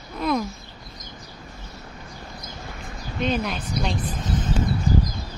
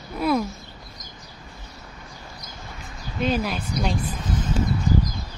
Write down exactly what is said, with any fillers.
Hmm. Very nice place.